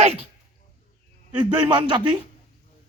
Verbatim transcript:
এই বেঈমান জাতি